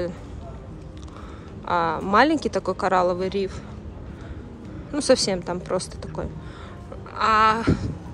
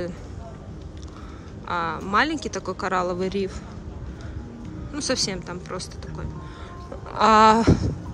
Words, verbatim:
а маленький такой коралловый риф. Ну, совсем там просто такой. А